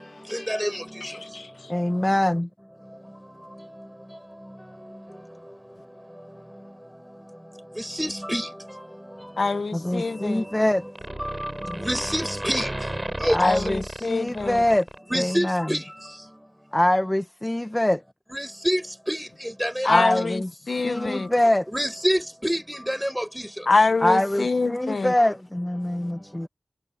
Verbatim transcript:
In the name of Jesus. Amen. Receive speed. I receive, receive it. it. Receive speed. Oh, I receive it. Receive Amen. speed. I receive it. Receive speed in the name I of Jesus. Receive it. it. Receive speed in the name of Jesus. I receive, I receive it. it in the name of Jesus.